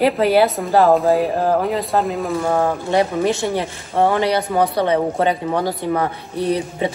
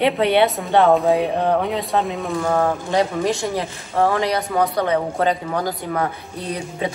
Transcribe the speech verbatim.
E pa jesam, da, ovaj, o njoj stvarno imam lepo mišljenje. Ona i ja smo ostale u korektnim odnosima i